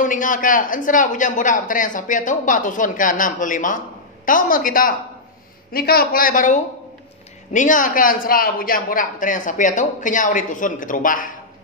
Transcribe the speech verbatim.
Ninga ansara bujang boda abtaren sampai atau batu son ka enam puluh lima. Tahu mah kita nikah pulai baru. Ninga ansara bujang boda abtaren sampai atau kenyau ditusun keterubah.